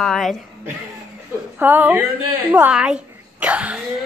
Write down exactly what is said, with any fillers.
God. Oh my God.